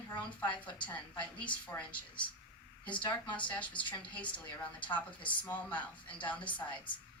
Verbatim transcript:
her own five foot ten by at least four inches. His dark mustache was trimmed hastily around the top of his small mouth and down the sides,